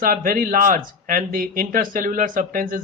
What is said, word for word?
are very large and the intercellular substances